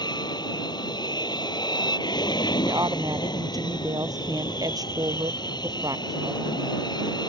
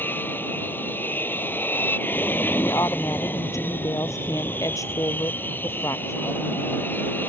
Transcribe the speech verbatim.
The automatic and Jimmy Dale's can edged forward the fraction of a minute.